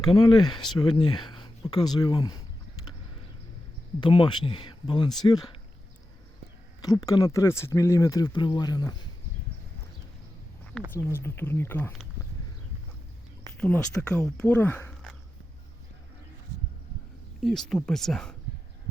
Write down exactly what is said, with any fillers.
каналі. Сьогодні показую вам домашній балансир. Трубка на тридцять міліметрів приварена. Це у нас до турніка. Тут у нас така опора і ступиця